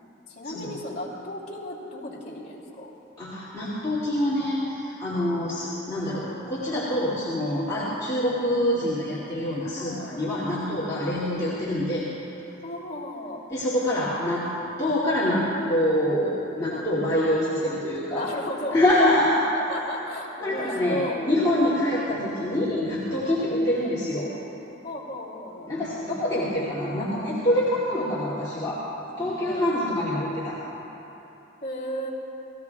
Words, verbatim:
ちなみに、その納豆菌はどこで手に入れるんですか？あ、納豆菌はね、あの、すなんだろう、こっちだと、その、あ中国人がやってるようなスーパーには納豆が冷凍で売ってるんで、ああ、で、そこから納豆から納豆納豆を培養させるというか、なるほど。これがね、日本に帰った時に納豆菌って売ってるんですよ。ほうほうほう。なんかどこで売ってるかな、なんかネットで買ったのかな、私は。東急ハンズとかにも売ってた。へえ。